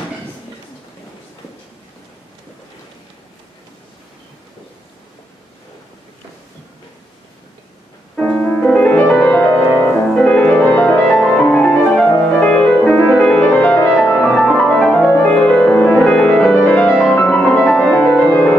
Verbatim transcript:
(no speech)